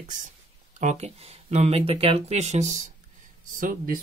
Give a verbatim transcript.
x. Okay, now make the calculations. So this